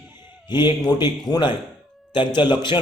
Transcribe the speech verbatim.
ही एक मोठी खूण आहे. त्यांचं लक्षण